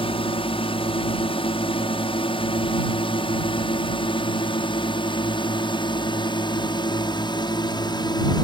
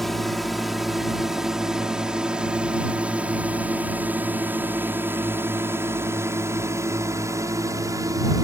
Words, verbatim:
(no speech)